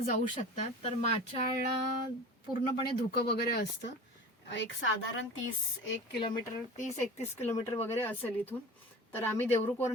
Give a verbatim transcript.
जाऊ शकतात. तर माचाळला पूर्णपणे धुकं वगैरे असतं. एक साधारण तीस एक किलोमीटर तीस एकतीस किलोमीटर वगैरे असेल इथून. तर आम्ही देवरुख